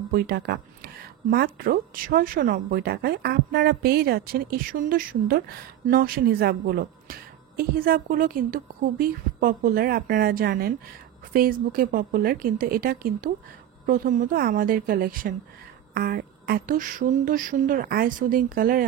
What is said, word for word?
নব্বই টাকা। মাত্র ছয়শো নব্বই টাকায় আপনারা পেয়ে যাচ্ছেন এই সুন্দর সুন্দর নওশিন হিজাবগুলো। এই হিজাবগুলো কিন্তু খুবই পপুলার, আপনারা জানেন ফেসবুকে পপুলার, কিন্তু এটা কিন্তু প্রথমত আমাদের কালেকশন। আর এত সুন্দর সুন্দর আই সুদিং কালার